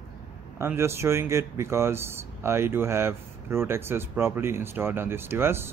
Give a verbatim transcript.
I'm just showing it because I do have root access properly installed on this device.